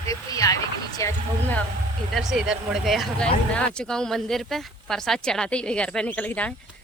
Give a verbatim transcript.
देखो ये आगे के नीचे आज हम इधर से इधर मुड़ गया। मैं आ चुका हूँ मंदिर पे, प्रसाद चढ़ाते हुए घर पे निकल जाए।